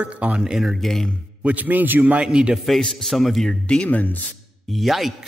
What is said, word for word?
work on inner game, which means you might need to face some of your demons. Yikes.